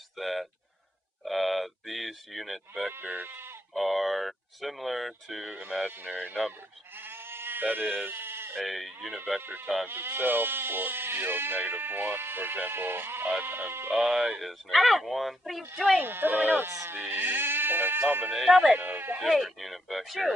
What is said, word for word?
that uh, these unit vectors are similar to imaginary numbers. That is, a unit vector times itself will yield negative one. For example, I times I is negative ah, one. What are you doing? Those are my notes. The uh, combination of different hey, unit vectors